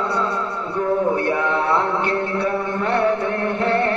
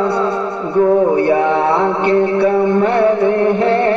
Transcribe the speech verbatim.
गोया के कमर है